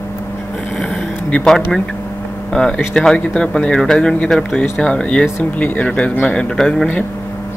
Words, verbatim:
Department इश्तिहार की तरफ, एडवर्टाइजमेंट की तरफ, तो इश्तिहार ये सिंपली एडवर्टाइजमेंट एडवर्टाइजमेंट है।